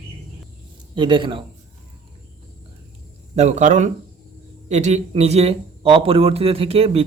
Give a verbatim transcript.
এই দেখে নাও, দেখো, কারণ এটি নিজে অপরিবর্তিত থেকে